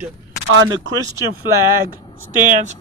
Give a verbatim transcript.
on the Christian flag stands